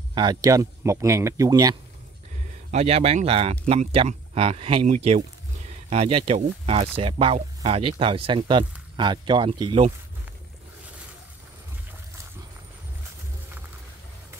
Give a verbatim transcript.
à, trên một nghìn mét vuông nha. Đó, giá bán là năm trăm hai mươi triệu. À, gia chủ à, sẽ bao à, giấy tờ sang tên à, cho anh chị luôn.